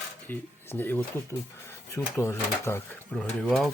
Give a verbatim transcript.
І, і от тут цю теж отак прогрівав.